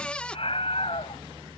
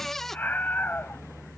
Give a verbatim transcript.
(no speech)